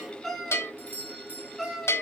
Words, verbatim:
(no speech)